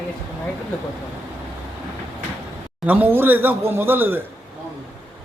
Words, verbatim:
நம்ம ஊர்ல இதுதான் முதல் இது